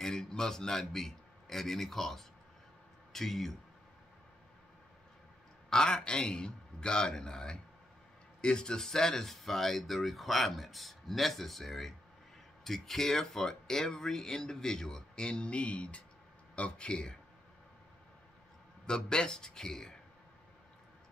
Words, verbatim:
and it must not be at any cost to you. Our aim, God and I, is to satisfy the requirements necessary to care for every individual in need of care. The best care.